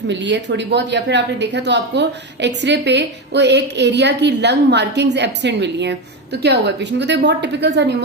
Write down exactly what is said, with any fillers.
मिली है थोड़ी बहुत, या फिर आपने देखा तो आपको एक्सरे पे वो एक एरिया की लंग मार्किंग्स एब्सेंट मिली हैं। तो क्या हुआ पेशेंट को? तो बहुत टिपिकल सा